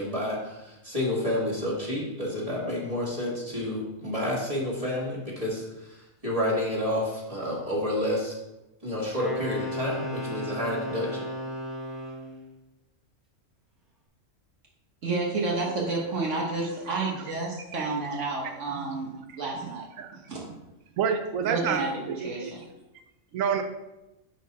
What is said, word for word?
Buy single family so cheap? Does it not make more sense to buy a single family because you're writing it off uh, over a less, you know, shorter period of time, which means a higher deduction? Yeah, Keto, that's a good point. I just I just found that out um, last night. What? Well, that's not depreciation. No, no.